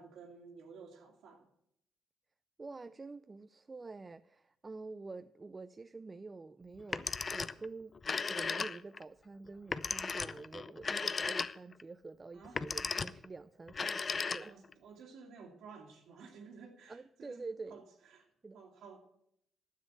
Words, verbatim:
跟牛肉炒饭。哇，真不错哎！嗯，我我其实没有没有，我中我没有一个早餐跟午餐这样的，我我都是早午餐结合到一起，我啊，一天吃两餐饭。对，哦哦，就是那种 brunch 嘛，对不对？啊，对对对，是的。好好好